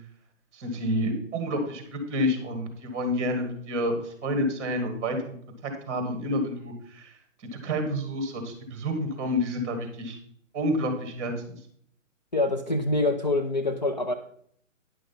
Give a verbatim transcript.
sind sie unglaublich glücklich und die wollen gerne mit dir befreundet sein und weiteren Kontakt haben. Und immer wenn du die Türkei besuchst, sollst du die besuchen kommen, die sind da wirklich unglaublich herzens. Ja, das klingt mega toll, mega toll, aber